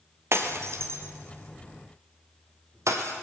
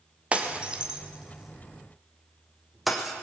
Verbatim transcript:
(no speech)